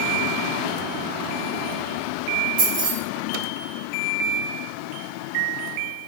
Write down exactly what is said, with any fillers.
(no speech)